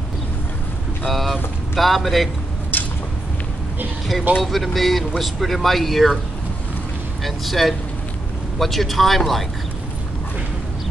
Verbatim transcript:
Um, Dominic came over to me and whispered in my ear and said, "What's your time like?"